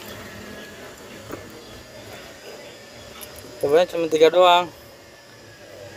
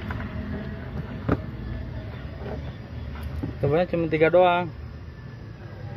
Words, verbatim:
Sebenarnya cuma tiga doang.